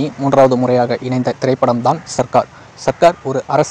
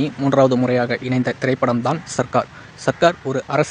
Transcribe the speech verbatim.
மூன்றாவது முறையாக இணைந்த திரைப்படம் தான் சர்க்கார். சர்க்கார் ஒரு அரசு